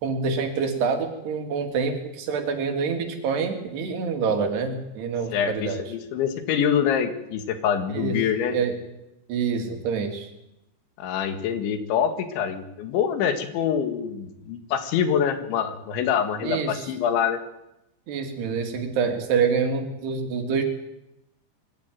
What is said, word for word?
como deixar emprestado por um bom tempo, que você vai estar ganhando em Bitcoin e em dólar, né? E na outra Certo, isso, paridade. isso nesse período, né, que você fala do Isso, beer, e né? aí, isso, exatamente. Ah, entendi. Top, cara. É bom, né? Tipo um um passivo, né? Uma, uma renda, uma renda Isso, passiva lá, né? isso mesmo. Aí você que tá, estaria ganhando dos, dos dois